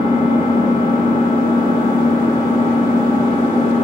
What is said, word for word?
(no speech)